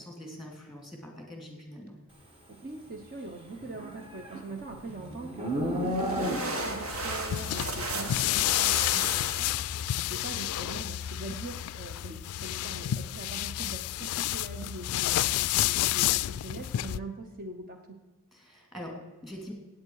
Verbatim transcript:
sans se laisser influencer par le packaging finalement. Oui, c'est sûr, il y aurait beaucoup d'avantages pour les consommateurs. Après, j'entends que c'est pas justement ce que je veux dire pour les producteurs, mais parce qu'il y a pas beaucoup d'activité à la vie et des professionnels, on impose ces logos partout. Alors, effectivement.